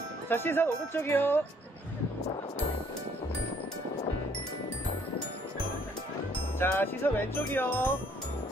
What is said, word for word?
자, 시선 오른쪽이요. 자, 시선 왼쪽이요.